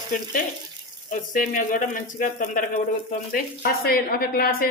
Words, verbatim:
పెడితే సేమియా కూడా మంచిగా తొందరగా ఉడుకుతుంది. ఒక గ్లాస్